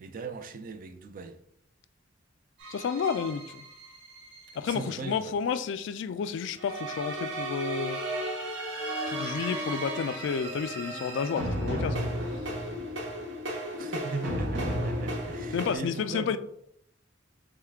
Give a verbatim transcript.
Et derrière, enchaîner avec Dubaï. Ça, ça me va à la limite, tu vois. Après, moi, faut, Dubaï, moi, faut, moi c'est, je t'ai dit, gros, c'est juste, je pars, faut que je sois rentré pour, euh, pour juillet, pour le baptême. Après, t'as vu, c'est l'histoire d'un jour, après, pour le casse. C'est même pas, c'est même pas.